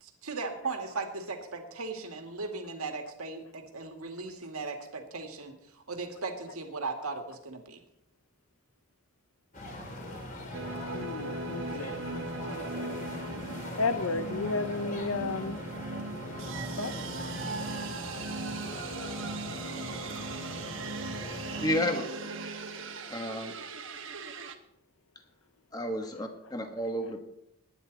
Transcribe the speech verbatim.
to that point, it's like this expectation and living in that expect ex and releasing that expectation or the expectancy of what I thought it was going to be. Edward, do you have any um, thoughts? Yeah, um, I was uh, kind of all over